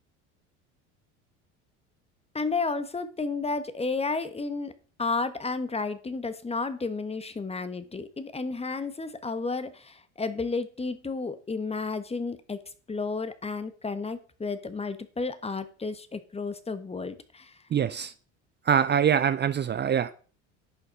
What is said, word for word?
And I also think that A I in art and writing does not diminish humanity. It enhances our ability to imagine, explore, and connect with multiple artists across the world. Yes. Uh, uh yeah, I'm, I'm so sorry. Uh, yeah.